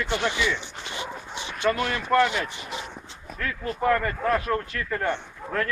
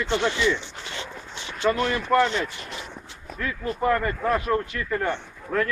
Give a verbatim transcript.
Козаки, шануємо пам'ять, світлу пам'ять нашого вчителя Леоніда